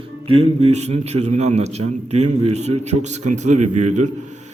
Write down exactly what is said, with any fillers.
Düğüm büyüsünün çözümünü anlatacağım. Düğüm büyüsü çok sıkıntılı bir büyüdür.